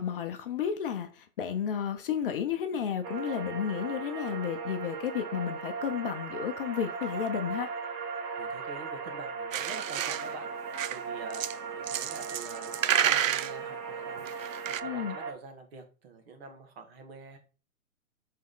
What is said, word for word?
mò là không biết là bạn, ờ, suy nghĩ như thế nào, cũng như là định nghĩa như thế nào về gì về cái việc mà mình phải cân bằng giữa công việc với lại gia đình ha? Mình thấy cái việc cân bằng này nó rất là quan trọng các bạn. Bởi vì, à, mình thấy là từ, à, lúc trước mình, à, học đại học này, sau đó thì Ừm, bắt đầu ra làm việc từ những năm khoảng hai mươi